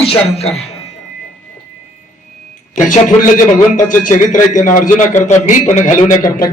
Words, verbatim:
उच्चारण करा. त्याच्या पुढलं जे भगवंताचं चरित्र आहे त्यांना अर्जुना करता मी पण घालवण्याकरता